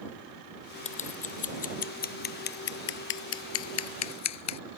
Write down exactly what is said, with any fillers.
(no speech)